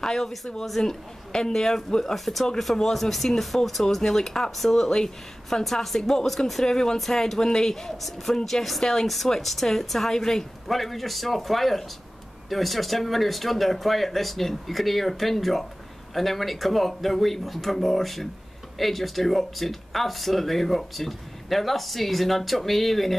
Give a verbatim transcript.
I obviously wasn't in there, our photographer was, and we've seen the photos and they look absolutely fantastic. What was going through everyone's head when they, when Jeff Stelling switched to, to Highbury? Well, it was just so quiet. There was just everybody who stood there quiet listening. You could hear a pin drop, and then when it come up, the wee one promotion, it just erupted, absolutely erupted. Now last season I took my hearing